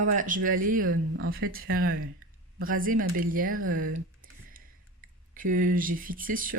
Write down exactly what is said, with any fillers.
Voilà, je vais aller euh, en fait faire euh, braser ma bélière euh, que j'ai fixée sur